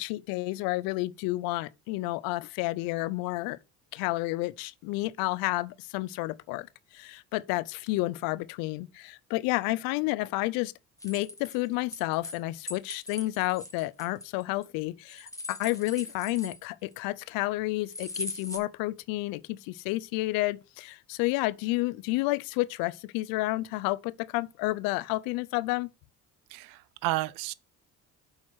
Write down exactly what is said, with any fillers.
cheat days where I really do want, you know, a fattier, more calorie-rich meat, I'll have some sort of pork. But that's few and far between. But yeah, I find that if I just make the food myself and I switch things out that aren't so healthy, I really find that cu- it cuts calories, it gives you more protein, it keeps you satiated. So yeah, do you do you like switch recipes around to help with the comf- or the healthiness of them? Uh,